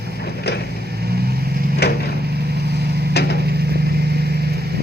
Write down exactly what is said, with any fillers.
(no speech)